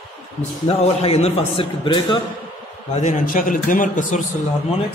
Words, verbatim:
مسكناه اول حاجه نرفع السيركت بريكر، بعدين هنشغل الديمر كسورس الهارمونكس.